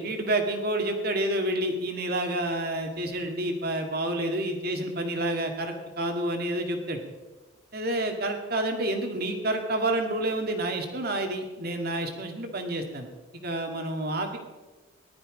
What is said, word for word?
Feedback ఇంకొకడు చెప్తాడు ఏదో వెళ్ళి ఈయన ఇలాగా చేసాడండి ప బాగోలేదు. ఈయన చేసిన పని ఇలాగా కరెక్ట్ కాదు అని ఏదో చెప్తాడు. అదే కరెక్ట్ కాదంటే ఎందుకు నీకు కరెక్ట్ అవ్వాలని రూల్ ఏముంది? నా ఇష్టం నాది. నేను నా ఇష్టం వచ్చినట్టు పని చేస్తాను. ఇక మనం ఆపి